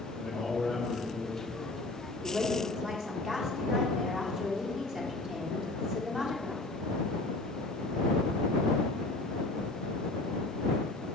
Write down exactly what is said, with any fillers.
and all around the world. Waiting is like some ghastly nightmare after an evening's entertainment at the cinematograph.